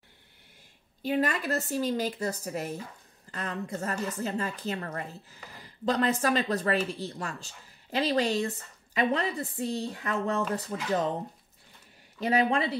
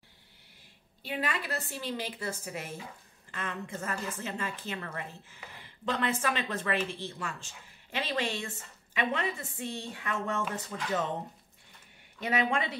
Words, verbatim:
You're not going to see me make this today, um, because obviously I'm not camera ready, but my stomach was ready to eat lunch. Anyways, I wanted to see how well this would go, and I wanted to